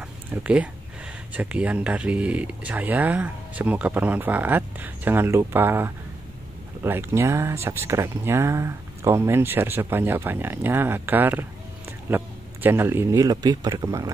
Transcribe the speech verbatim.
Oke, sekian dari saya, semoga bermanfaat. Jangan lupa like-nya, subscribe-nya, komen, share sebanyak-banyaknya agar channel ini lebih berkembang lagi.